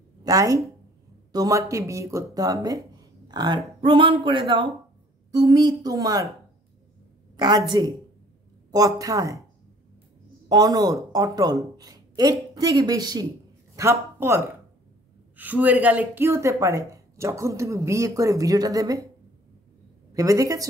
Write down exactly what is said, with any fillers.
তাই তোমাকে বিয়ে করতে হবে আর প্রমাণ করে দাও তুমি তোমার কাজে কথায় অনর অটল। এর থেকে বেশি থাপ্পড় শুয়ের গালে কি হতে পারে যখন তুমি বিয়ে করে ভিডিওটা দেবে? ভেবে দেখেছো?